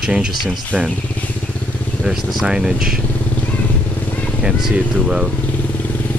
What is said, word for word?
changes since then. There's the signage. Can't see it too well.